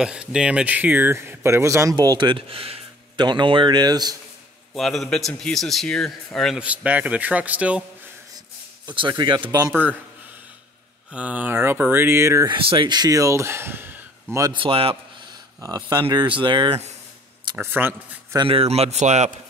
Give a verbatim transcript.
damage here, but it was unbolted. Don't know where it is. A lot of the bits and pieces here are in the back of the truck still. Looks like we got the bumper, uh, our upper radiator, sight shield, mud flap, uh, fenders there, our front fender, mud flap.